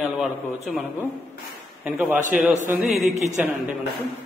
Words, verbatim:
వాడుకోవచ్చు. మనకు వెనక వాష్ ఏరియా వస్తుంది. ఇది కిచెన్ అండి మనకు.